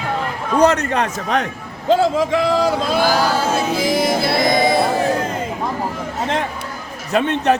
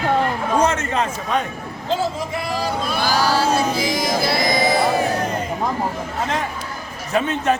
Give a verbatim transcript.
हुआ नहीं कहा છે ભાઈ બોલો મોગલ માત કી જય તમામ મોગલ અને જમીન